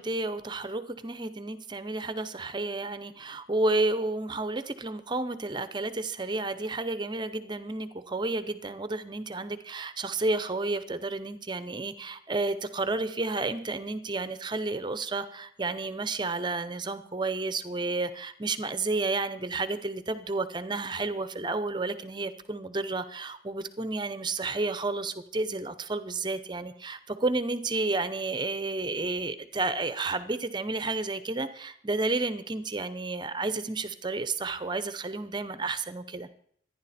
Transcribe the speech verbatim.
ديّة وتحرُّكِك ناحية إن أنتِ تعملي حاجة صحّية يعني، و ومحاولتِك لمقاومة الأكلات السريعة دي حاجة جميلة جدًا منِّك وقوية جدًا، واضح إن أنتِ عندِك شخصية قوية بتقدري إن أنتِ يعني إيه، آآ تقرّري فيها إمتى إن أنتِ يعني تخلّي الأسرة يعني ماشية على نظام كويس ومش مأذية يعني بالحاجات اللي تبدو وكأنها حلوة في الأول، ولكن هي بتكون مُضرة وبتكون يعني مش صحّية خالص وبتأذي الأطفال بالذات يعني. فكون إن أنتِ يعني آآ ت حبيتِ تعملي حاجة زي كده، ده دليل إنِّك أنتِ يعني عايزة تمشي في الطريق الصح وعايزة تخلّيهم دايمًا أحسن وكده.